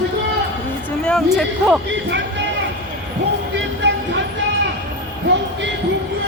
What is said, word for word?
이주명 체포.